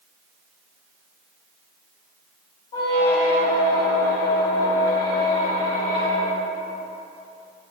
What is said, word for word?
(no speech)